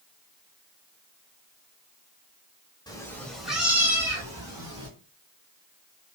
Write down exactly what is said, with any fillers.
(no speech)